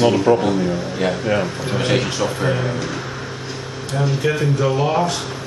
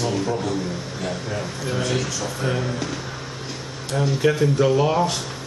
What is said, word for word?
Not a problem. Yeah, yeah. Optimization software. And getting the last